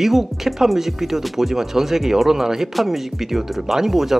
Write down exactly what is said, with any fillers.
미국 힙합 뮤직비디오도 보지만 전 세계 여러 나라 힙합 뮤직비디오들을 많이 보잖아요.